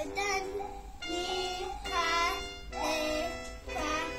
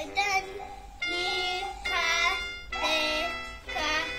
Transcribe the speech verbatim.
Done.